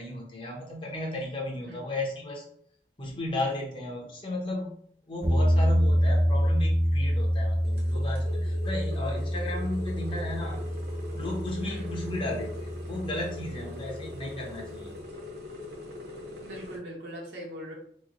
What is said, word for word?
नहीं होते हैं, मतलब करने का तरीका भी नहीं होता, वो ऐसे ही बस कुछ भी डाल देते हैं, उससे मतलब वो बहुत सारा वो होता है, प्रॉब्लम भी क्रिएट होता है। मतलब लोग आजकल इंस्टाग्राम पे देखा जाए ना, लोग कुछ भी कुछ भी डाल देते हैं, वो गलत चीज़ है, मतलब ऐसे नहीं करना चाहिए। बिल्कुल बिल्कुल, आप सही बोल रहे हो।